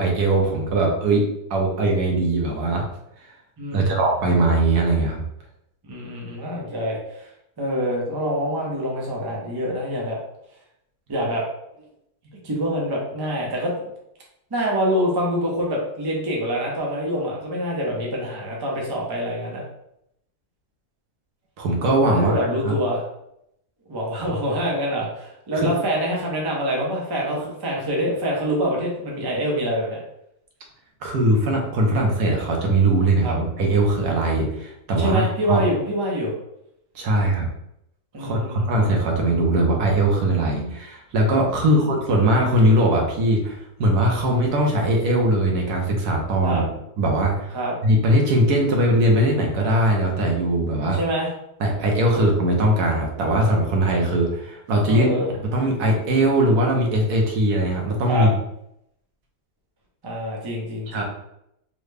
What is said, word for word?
เอลผมก็แบบเอ้ยเอาเอายังไงดีแบบว่าอืมเราจะลองไปไหมอะไรเงี้ยครับอืมอืมอืมน่าสนใจเออก็ลองว่างๆดูลองไปสอบอ่านเยอะๆนะอย่าแบบอย่าแบบคิดว่ามันแบบง่ายอะแต่ก็น่าวาโลฟังดูเป็นคนแบบเรียนเก่งกว่าแล้วนะตอนมัธยมอ่ะก็ไม่น่าจะแบบมีปัญหานะตอนไปสอบไปอะไรงั้นอ่ะผมก็หวังว่าน่าจะแบบรู้ตัวหวังว่าหวังว่างั้นเหรอแล้วคือแล้วแฟนได้ให้คำแนะนำอะไรบ้างป่ะแฟนเขาแฟนเคยได้แฟนเขารู้ป่ะว่าที่มันมีไอเอลมีอะไรแบบเนี้ยคือฝรั่งคนฝรั่งเศสอะเขาจะไม่รู้เลยนะครับว่าไอเอลคืออะไรแต่ว่าใช่ไหมพี่พอว่าอยู่พี่ว่าอยู่ใช่ครับอืคนคนฝรั่งเศสมเขาจะไม่รู้เลยว่าไอเอลคืออะไรแล้วก็คืออืมคนส่วนมากคนยุโรปอะพี่เหมือนว่าเขาไม่ต้องใช้ไอเอลเลยในการศึกษาต่อครับแบบว่าครับในประเทศเชงเก้นจะไปเรียนประเทศไหนก็ได้แล้วแต่อยู่แบบว่าใช่ไหมแต่ไอเอลคือเขาไม่ต้องการครับแต่ว่าสำหรับคนไทยคือเราจะเอยื่นอ ก็ต้องมีไอเอลหรือว่าเรามี เอส เอ ที อสเอทีอะไรครับเราต้องมีครับอ่าจริงจริงจริงใช่